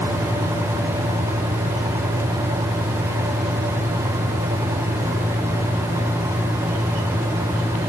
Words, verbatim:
(no speech)